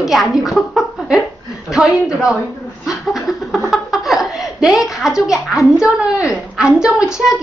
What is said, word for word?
게 아니고 더 힘들어. 내 가족의 안전을 안정을 취하기